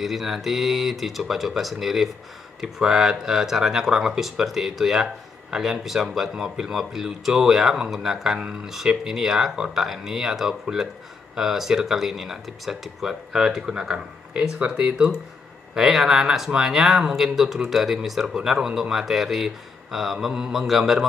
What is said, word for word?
Jadi nanti dicoba-coba sendiri, dibuat e, caranya kurang lebih seperti itu ya. Kalian bisa membuat mobil-mobil lucu ya menggunakan shape ini ya, kotak ini atau bulat e, circle ini, nanti bisa dibuat e, digunakan. Oke, seperti itu. Baik anak-anak semuanya, mungkin itu dulu dari Mister Bonar untuk materi e, menggambar